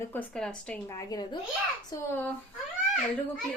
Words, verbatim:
ಅದಕ್ಕೋಸ್ಕರ ಅಷ್ಟೇ ಹಿಂಗಾಗಿರೋದು. ಸೊ ಎಲ್ರಿಗೂ